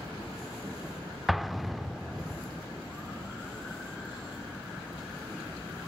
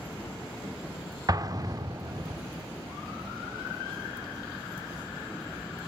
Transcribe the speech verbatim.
(no speech)